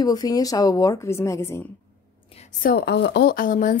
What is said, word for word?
We will finish our work with magazine. So our all elements